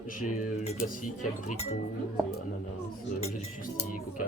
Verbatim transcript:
J'ai le classique, abricot, ananas, j'ai du fustier, coca.